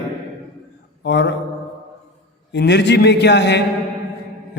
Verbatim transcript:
और एनर्जी में क्या है,